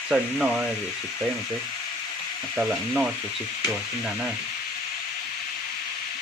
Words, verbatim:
sân nó để chụp tay một cái ta lặn nó chụp chụp chùa xin là này